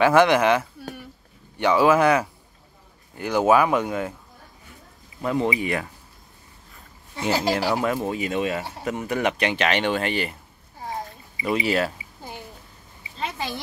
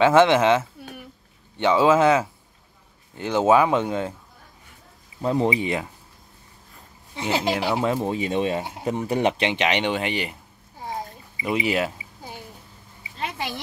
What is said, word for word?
Bán hết rồi hả? Ừ. Giỏi quá ha. Vậy là quá mừng rồi. Mới mua gì à? Nghe, nghe nói mới mua gì nuôi à? Tính, tính lập trang trại nuôi hay gì? Ừ. Nuôi gì à? Ừ. Lấy tiền